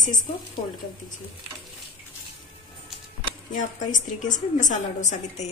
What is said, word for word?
इसको फोल्ड कर दीजिए। ये आपका इस तरीके से मसाला डोसा भी तैयार